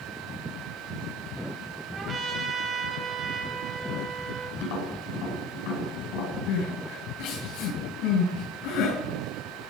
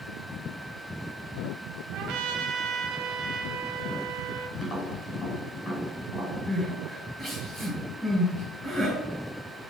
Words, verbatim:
(no speech)